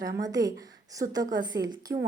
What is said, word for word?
महाराष्ट्रामध्ये सुतक असेल किंवा